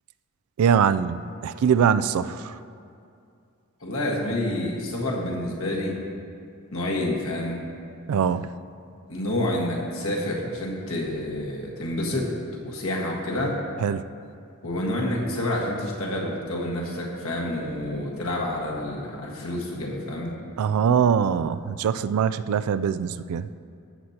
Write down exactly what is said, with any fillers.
ايه يا معلم، احكي لي بقى عن السفر. والله يا زميلي، السفر بالنسبة لي نوعين، فاهم؟ اه. نوع انك تسافر عشان ت... تنبسط وسياحة وكده، حلو. ونوع انك تسافر عشان تشتغل وتكون نفسك، فاهم؟ وتلعب على ال... على الفلوس وكده، فاهم؟ اه، انت شخص دماغك شكلها فيها بيزنس وكده.